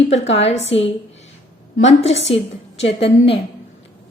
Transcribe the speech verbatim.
प्रकार से मंत्र सिद्ध चैतन्य